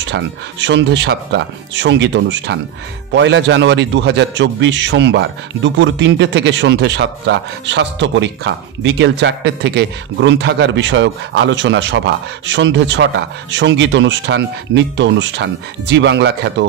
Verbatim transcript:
অনুষ্ঠান সন্ধে সাতটা সঙ্গীত অনুষ্ঠান। পয়লা জানুয়ারি দু হাজার চব্বিশ সোমবার দুপুর তিনটে থেকে সন্ধে সাতটা স্বাস্থ্য পরীক্ষা। বিকেল চারটের থেকে গ্রন্থাগার বিষয়ক আলোচনা সভা। সন্ধে ছটা সঙ্গীত অনুষ্ঠান, নৃত্য অনুষ্ঠান। জি বাংলা খ্যাত